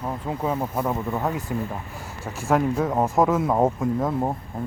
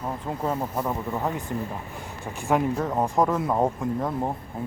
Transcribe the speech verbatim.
어, 좋은 걸 한번 받아보도록 하겠습니다. 자, 기사님들 어, 서른아홉 분이면 뭐 음,